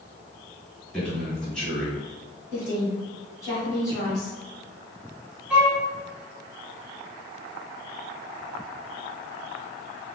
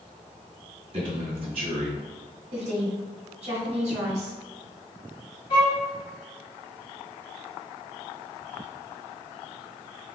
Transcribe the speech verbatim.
Gentlemen of the jury. fifteen. Japanese rice.